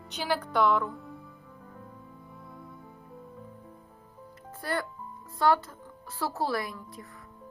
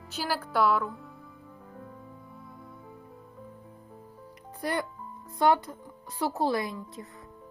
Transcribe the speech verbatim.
чи нектару. Це сад сукулентів.